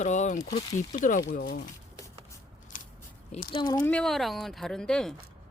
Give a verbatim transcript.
그렇게 이쁘더라고요. 입장은 홍매화랑은 다른데